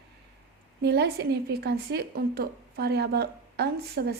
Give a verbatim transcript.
Nilai signifikansi untuk variabel n sebesar